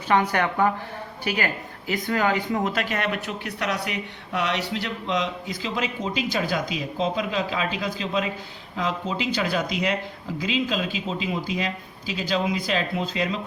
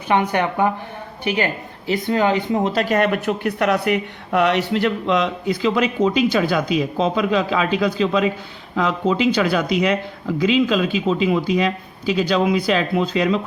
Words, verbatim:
Chance है आपका, ठीक है। इसमें इसमें होता क्या है बच्चों, किस तरह से इसमें जब इसके ऊपर एक कोटिंग चढ़ जाती है, कॉपर आर्टिकल्स के ऊपर एक कोटिंग चढ़ जाती है, ग्रीन कलर की कोटिंग होती है, ठीक है। जब हम इसे एटमॉस्फेयर में